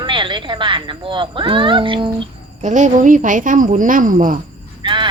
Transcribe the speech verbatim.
แม่เลยไทยบ้านน่ะบอกเบิดก็เลยบ่มีไผทำบุญนำบ่